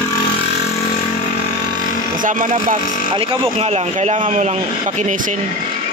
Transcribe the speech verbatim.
Kasama na box, alikabok nga lang, kailangan mo lang pakinisin.